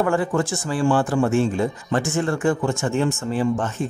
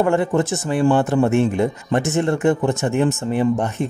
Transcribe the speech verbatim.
വളരെ കുറച്ച് സമയം മാത്രം മതിയെങ്കിൽ മറ്റു ചിലർക്ക് കുറച്ചധികം സമയം ബാഹ്യ